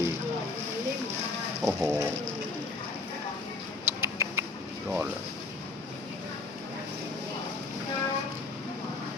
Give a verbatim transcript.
โอ้โหยอดเลย